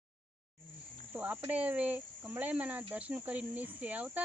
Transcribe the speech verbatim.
તો આપણે હવે કમળાઈમાના દર્શન કરીને નીચે આવતા